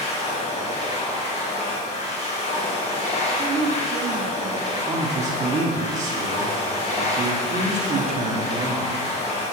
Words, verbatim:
Come to believe this, Lord, and please return.